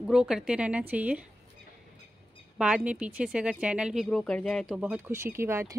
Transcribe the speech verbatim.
Grow करते रहना चाहिए। बाद में पीछे से अगर चैनल भी ग्रो कर जाए तो बहुत खुशी की बात है।